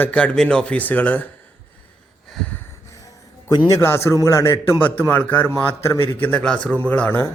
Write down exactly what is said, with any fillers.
അക്കാഡമിൻ ഓഫീസുകൾ, കുഞ്ഞ് ക്ലാസ് റൂമുകളാണ്. എട്ടും പത്തും ആൾക്കാർ മാത്രം ഇരിക്കുന്ന ക്ലാസ് റൂമുകളാണ്.